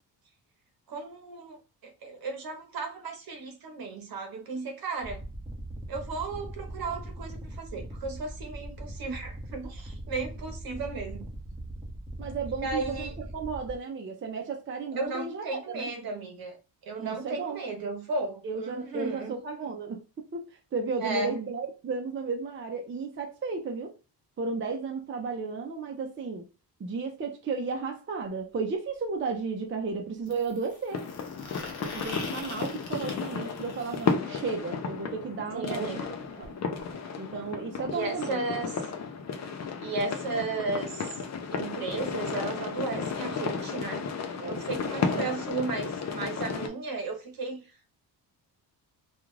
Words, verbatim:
Como e eu já não estava mais feliz também, sabe, eu pensei: "Cara, eu vou procurar outra coisa pra fazer", porque eu sou assim meio impulsiva, meio impulsiva mesmo. Mas é E bom que você não se aí acomoda, né, amiga, você mete as cara e eu muda e não já tenho era, né. medo, amiga, eu não Isso é tenho bom. medo, eu vou. Eu já eu já sou Uhum. cagona. Você viu, eu demorei É. dez anos na mesma área e insatisfeita, viu. Foram dez anos trabalhando, mas assim, dias que eu que eu ia arrastada. Foi difícil mudar de de carreira, precisou eu adoecer. Precisou ficar mal psicologicamente pra eu falar: "Não, chega, eu vou ter que dar Sim, um outro". amiga. Então isso é E bom também. essas e essas empresas, elas adoecem a gente, né. Eu não sei como é que foi a sua, mas mas a minha, eu fiquei